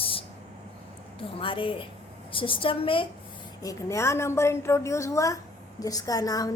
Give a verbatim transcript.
तो हमारे सिस्टम में एक नया नंबर इंट्रोड्यूस हुआ जिसका नाम